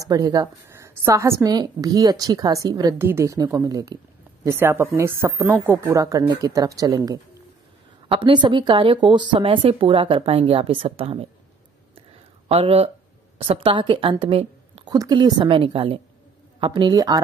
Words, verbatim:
बढ़ेगा, साहस में भी अच्छी खासी वृद्धि देखने को मिलेगी, जिससे आप अपने सपनों को पूरा करने की तरफ चलेंगे। अपने सभी कार्य को समय से पूरा कर पाएंगे आप इस सप्ताह में। और सप्ताह के अंत में खुद के लिए समय निकालें, अपने लिए आराम